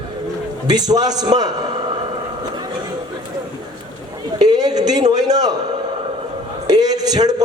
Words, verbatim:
विश्वासमा एक दिन होइन, एक क्षण